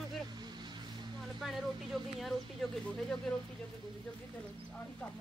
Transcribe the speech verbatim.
फिर नाल भैने रोटी जोगी रोटी जोगे गोहे जोगे रोटी जोगे गोहे जोगे चलो आही कम